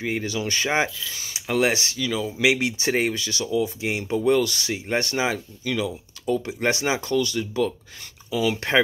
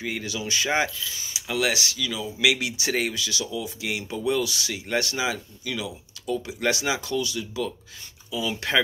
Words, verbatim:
create his own shot. Unless, you know, maybe today was just an off game. But we'll see. Let's not, you know, open. Let's not close the book on Perry.